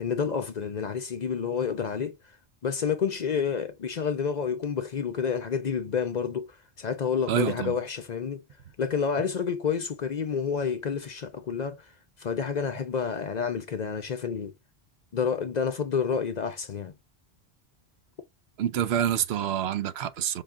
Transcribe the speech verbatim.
ان ده الافضل، ان العريس يجيب اللي هو يقدر عليه، بس ما يكونش آه، بيشغل دماغه او يكون بخيل وكده، يعني الحاجات دي بتبان برضو ساعتها، اقول لك اه ايوه دي حاجه طبعا. وحشه فاهمني. لكن لو العريس راجل كويس وكريم وهو هيكلف الشقه كلها، فدي حاجه انا احب يعني اعمل كده. انا شايف ان ده رأ- ده انا افضل الراي ده احسن يعني. انت فعلا يا اسطى عندك حق الصراحه.